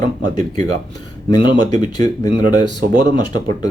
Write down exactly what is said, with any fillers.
മദ്യപിക്കുക. നിങ്ങൾ മദ്യപിച്ച് നിങ്ങളുടെ സ്വബോധം നഷ്ടപ്പെട്ട്